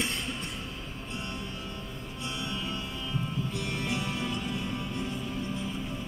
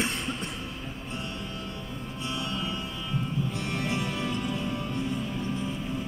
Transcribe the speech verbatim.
(no speech)